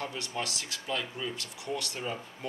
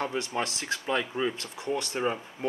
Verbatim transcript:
covers my six blade groups. Of course there are more